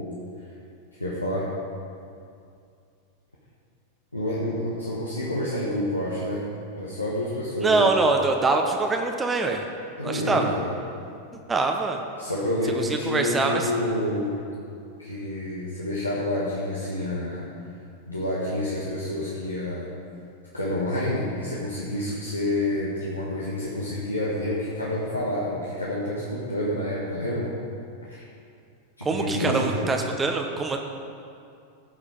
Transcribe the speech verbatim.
que eu ia falar? Não, é- não, você não conseguia conversar em grupo, eu acho, né? Era só duas pessoas Não, ali. não, d- dava pra você colocar em grupo também, velho. Acho que dava. Não, Dava. só que eu Você lembro que conseguia tinha um conversar, mas. grupo que você deixava o ladinho assim, a, do ladinho assim, as pessoas que ia ficando online, e você conseguia, isso- você tinha uma coisinha que você conseguia ver o que cada um falava, o que cada um tava escutando na época, lembra? Como Tinha que isso cada um tá assim. escutando? Como?